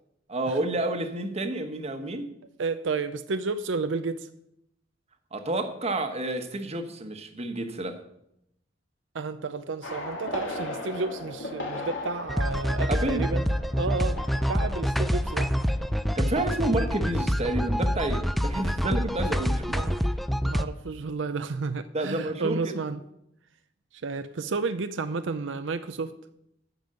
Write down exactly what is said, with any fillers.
اه قول لي اول اتنين تاني، مين او مين؟ آه طيب، ستيف جوبز ولا بيل جيتس؟ اتوقع آه، ستيف جوبز مش بيل جيتس، لا. اه انت غلطان الصراحه، انت تعرفش ان ستيف جوبز مش مش ده بتاع ابل ابل. تقريبا. اه اه بتاع ابل ستيف جوبز بس. كان في واحد اسمه مارك بيز تقريبا، ده بتاع ايه؟ ده اللي كنت عايز اقوله. ما اعرفوش والله ده. ده ده اول مشهور مره اسمع جدا. عنه. مش عارف، بس هو بيل جيتس عامه مايكروسوفت.